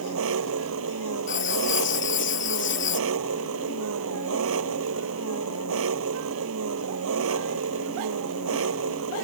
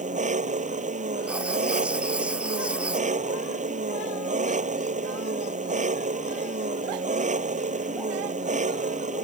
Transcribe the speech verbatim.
(no speech)